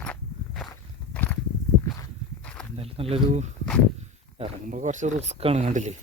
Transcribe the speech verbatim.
എന്തായാലും നല്ലൊരു ഇറങ്ങുമ്പോൾ കുറച്ച് റിസ്ക്കാണ്, കണ്ടില്ലേ.